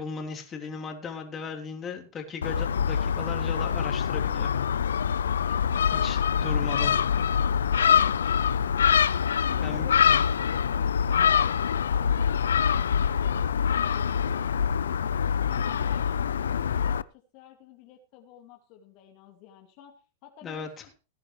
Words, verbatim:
bulmanı istediğini madde madde verdiğinde dakikaca, dakikalarca araştırabiliyor. Hiç durmadan. Ben... Herkesin bir laptopu olmak zorunda en az yani. Şu an hatta evet.